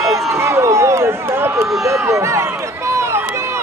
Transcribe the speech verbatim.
Tío, no destaca,